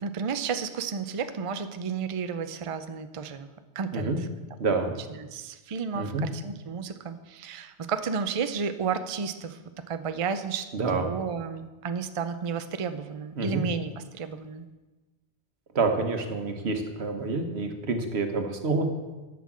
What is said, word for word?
Например, сейчас искусственный интеллект может генерировать разный тоже контент, Мгм. там, Да. начиная с фильмов, Мгм. картинки, музыка. Вот как ты думаешь, есть же у артистов вот такая боязнь, Да. что они станут невостребованными или Мгм. менее востребованными? Да, конечно, у них есть такая боязнь, и, в принципе, это обосновано.